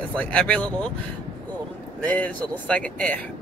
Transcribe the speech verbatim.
It's like every little little minute, little second, eh,